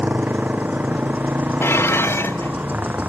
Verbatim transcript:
(no speech)